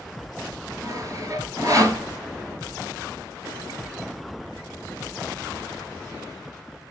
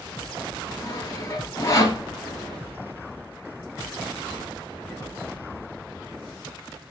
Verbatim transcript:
(no speech)